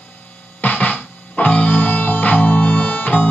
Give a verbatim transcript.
(no speech)